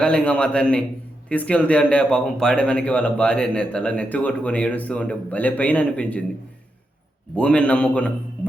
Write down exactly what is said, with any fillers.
లింగమాతన్ని తీసుకెళ్తే అంటే పాపం పాడే వెనక్కి వాళ్ళ భార్య తల నెత్తి కొట్టుకొని ఏడుస్తూ ఉంటే భలే పెయిన్ అనిపించింది. భూమిని నమ్ముకున్న